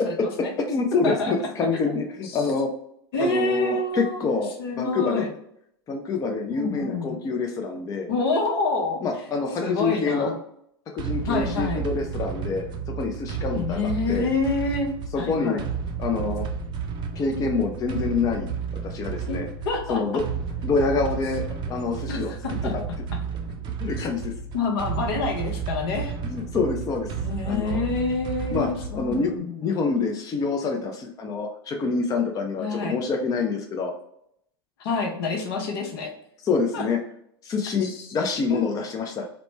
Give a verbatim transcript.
されてますね。そうですね、完全に。あの、あの結構バンクーバーで、バンクーバーで有名な高級レストランで、まああの白人系の白人系のシーフードレストランで、そこに寿司カウンターがあって、そこにあの経験も全然ない私がですね、そのドヤ顔であの寿司を作ってたっていう感じです。まあまあバレないですからね。そうですそうです。あのまああの日本で修行されたあの職人さんとかにはちょっと申し訳ないんですけど、はい、なりすましですね。そうですね。寿司らしいものを出してました。